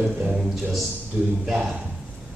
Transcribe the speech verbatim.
than just doing that.